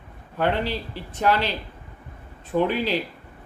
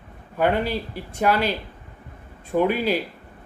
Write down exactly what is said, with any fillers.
ફળની ઈચ્છાને છોડીને